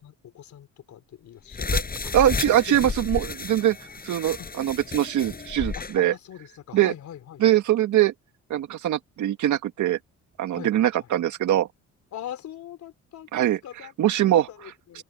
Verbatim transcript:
お子さんとかでいらっしゃる？あ、ちあ違います。もう全然普通のあの別の手術手術で、で、はいはいはい、でそれであの重なっていけなくてあの、はい、出れなかったんですけど、ああそうだったんですか。はい。もしも